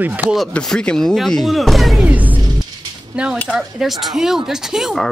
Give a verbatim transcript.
We pull up the freaking movie. Yeah, pull it up. There it is. No, it's our. There's two. There's two. Our